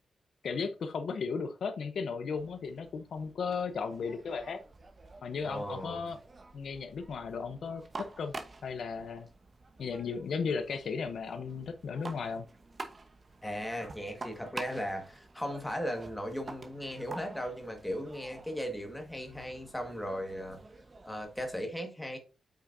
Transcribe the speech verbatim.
Cảm giác tôi không có hiểu được hết những cái nội dung á, thì nó cũng không có trọn vẹn được cái bài hát. Mà như ông ông Ồ. có nghe nhạc nước ngoài rồi ông có thích không, hay là nghe nhạc nhiều giống như là ca sĩ nào mà ông thích ở nước ngoài không? À, nhạc thì thật ra là không phải là nội dung nghe hiểu hết đâu, nhưng mà kiểu nghe cái giai điệu nó hay hay, xong rồi ờ, ờ, ca sĩ hát hay.